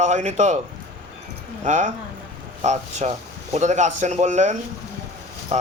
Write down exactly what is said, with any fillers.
হয়নি তো? হ্যাঁ, আচ্ছা। কোথা থেকে আসছেন বললেন?